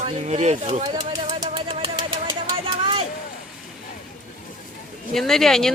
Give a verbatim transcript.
Не ныряй, не ныряй, не